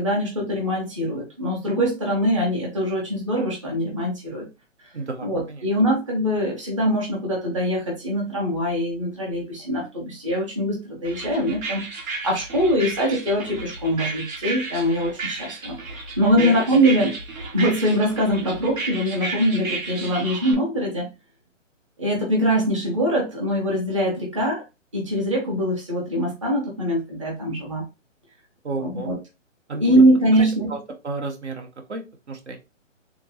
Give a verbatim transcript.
когда они что-то ремонтируют. Но с другой стороны, они это уже очень здорово, что они ремонтируют. Да, Вот. И у конечно. нас как бы всегда можно куда-то доехать и на трамвае, и на троллейбусе, и на автобусе. Я очень быстро доезжаю, мне прям а в школу и садик я вообще пешком вожу детей, прям я очень счастлива. Но вы мне напомнили, вот своим рассказом про пробки, вы мне напомнили, как я жила в Нижнем Новгороде. И это прекраснейший город, но его разделяет река, и через реку было всего три моста на тот момент, когда я там жила. Ого. Вот. А город И, подскажите, конечно, пожалуйста, по размерам какой? Потому что я